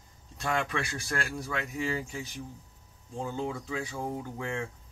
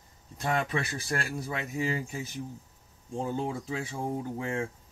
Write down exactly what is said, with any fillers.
your tire pressure settings right here in case you want to lower the threshold to where